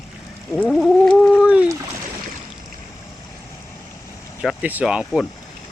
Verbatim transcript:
โอ้ยช็อตที่สองพุ่น